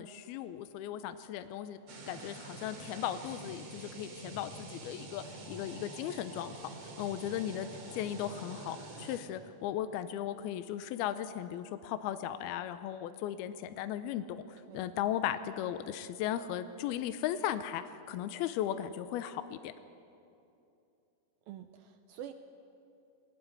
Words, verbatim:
虚无，所以我想吃点东西，感觉好像填饱肚子，就是可以填饱自己的一个一个一个精神状况。嗯，我觉得你的建议都很好，确实，我我感觉我可以就睡觉之前，比如说泡泡脚呀，然后我做一点简单的运动。嗯、呃，当我把这个我的时间和注意力分散开，可能确实我感觉会好一点。嗯，所以。